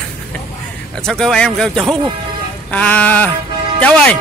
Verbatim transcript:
Sao kêu em kêu chú à, cháu ơi